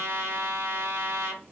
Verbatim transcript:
(no speech)